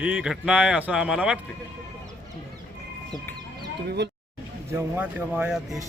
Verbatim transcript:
ही घटना आहे असं आम्हाला वाटते. जेव्हा जेव्हा या देश